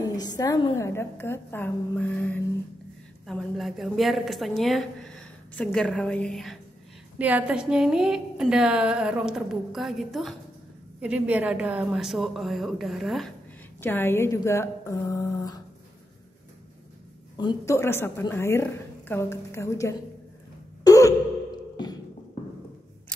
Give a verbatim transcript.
Bisa menghadap ke taman. Taman belakang biar kesannya seger hawanya ya. Di atasnya ini ada ruang terbuka gitu. Jadi biar ada masuk uh, udara. Cahaya juga uh, untuk resapan air kalau ketika hujan.